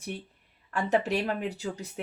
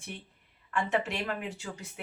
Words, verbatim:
అంత ప్రేమ మీరు చూపిస్తే